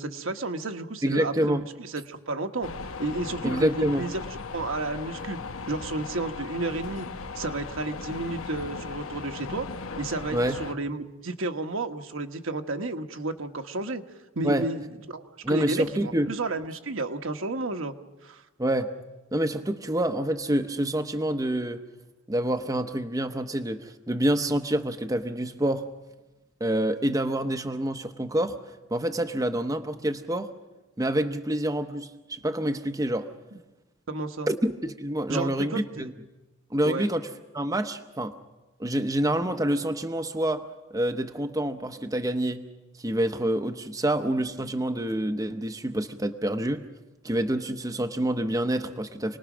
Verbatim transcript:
satisfaction, mais ça, du coup, c'est le après le Exactement. muscu et ça dure pas longtemps et et surtout le le Exactement. plaisir que tu prends à la muscu, genre sur une séance de une heure et demie, ça va être, allez, dix minutes, heu, sur le retour de chez toi et ça va être Ouais. sur les m différents mois ou sur les différentes années où tu vois ton corps changer. Mais Ouais. mais tu vois, je Non, connais mais des mecs, ils surtout font que deux ans la muscu, il y a aucun changement, genre. Ouais. Non, mais surtout que tu vois, en fait, ce, ce sentiment de d'avoir fait un truc bien, enfin, tu sais, de, de bien se sentir parce que tu as fait du sport euh, et d'avoir des changements sur ton corps, bah, en fait, ça, tu l'as dans n'importe quel sport, mais avec du plaisir en plus. Je sais pas comment expliquer, genre. Comment ça? Excuse-moi, genre le Genre, dis-toi rugby, que tu le rugby, quand ouais, tu fais un match, enfin, gé- généralement, tu as le sentiment soit euh, d'être content parce que tu as gagné, qui va être euh, au-dessus de ça, ou le sentiment de, d'être déçu parce que tu as perdu, qui va être au-dessus de ce sentiment de bien-être parce que tu as fait